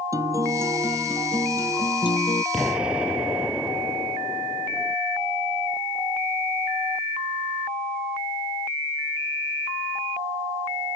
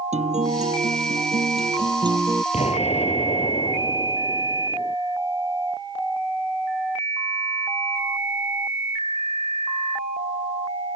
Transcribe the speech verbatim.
(no speech)